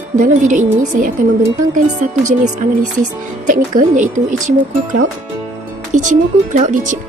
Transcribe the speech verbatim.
Dalam video ini, saya akan membentangkan satu jenis analisis teknikal iaitu Ichimoku Cloud. Ichimoku Cloud diciptakan